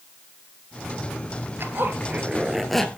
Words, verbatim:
(no speech)